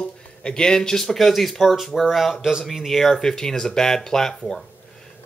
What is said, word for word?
Again, just because these parts wear out doesn't mean the A R fifteen is a bad platform.